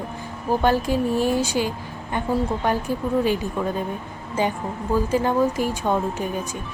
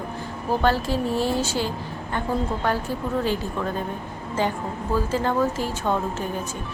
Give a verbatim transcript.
গোপালকে নিয়ে এসে এখন গোপালকে পুরো রেডি করে দেবে। দেখো বলতে না বলতেই ঝড় উঠে গেছে।